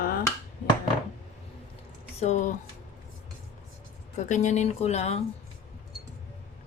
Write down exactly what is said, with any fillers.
Yan. So, kaganyanin ko lang.